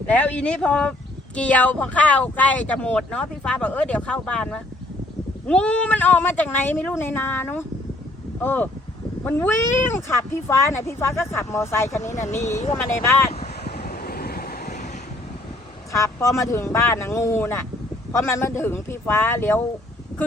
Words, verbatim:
แล้วอีนี้พอเกี่ยวพอข้าวใกล้จะหมดเนาะพี่ฟ้าบอกเออเดี๋ยวเข้าบ้านวะงูมันออกมาจากไหนไม่รู้ในนาเนาะเออมันวิ่งขับพี่ฟ้านะพี่ฟ้าก็ขับมอไซค์คันนี้น่ะหนีเข้ามาในบ้านขับพอมาถึงบ้านน่ะงูน่ะพอมันมาถึงพี่ฟ้าเลี้ยว